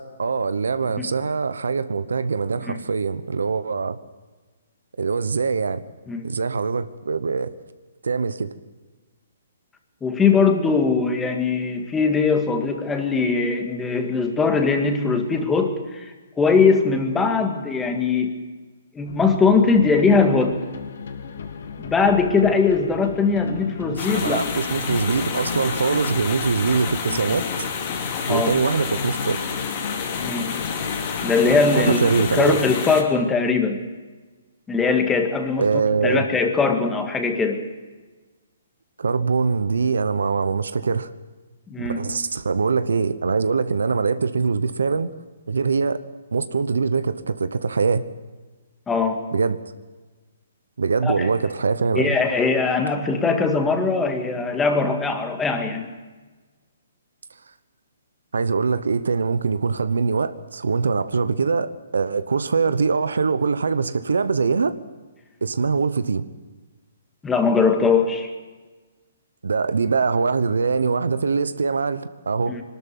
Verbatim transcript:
اه اللعبة مم. نفسها حاجة في منتهى الجمدان مم. حرفيا، اللي هو اللي هو ازاي يعني، مم. ازاي حضرتك ب- ب- بتعمل كده. وفي برضو يعني في ليا صديق قال لي ان الاصدار اللي هي نيد فور سبيد هوت كويس من بعد يعني ماست وانتد يليها الهوت، بعد كده اي اصدارات تانية نيد فور سبيد لا. مفيش نيد فور سبيد اصلا خالص غير نيد فور سبيد في التسعينات، وتاني اه. واحدة كانت نيد فور. مم. ده اللي هي ال- محدش ال- يعمل كده. الكار- الكربون تقريبا، اللي هي اللي كانت قبل ماست وانتد تقريبا، آه كانت كربون او حاجه كده. كربون دي انا ما ما- مش فاكرها. مم. بس بقول لك ايه، انا عايز اقول لك ان انا ما لعبتش نيد فور سبيد فعلا غير هي موست وانت دي. بالنسبه لي كانت كانت كانت الحياه اه. بجد. بجد والله كانت الحياه فعلا. هي هي انا قفلتها كذا مره، هي لعبه رائعه رائعه يعني. عايز اقول لك ايه تاني ممكن يكون خد مني وقت وانت ما لعبتوش قبل كده؟ آه كروس فاير دي اه حلوه وكل حاجه، بس كانت في لعبه زيها اسمها وولف تيم. لا ما جربتهاش. ده دي بقى هو واحد تاني واحده في الليست يا معلم اهو.